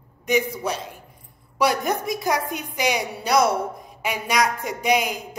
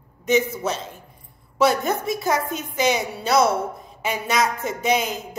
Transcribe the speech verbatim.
this way. But just because he said no and not today